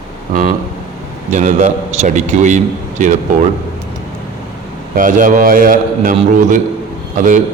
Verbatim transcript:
ആ ജനത ശഠിക്കുകയും ചെയ്തപ്പോൾ രാജാവായ നമ്രൂദ് അത്